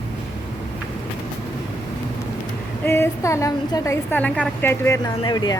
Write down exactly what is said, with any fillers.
സ്ഥലം ചേട്ടാ, ഈ സ്ഥലം കറക്റ്റായിട്ട് വരണമെന്ന് എവിടെയാ?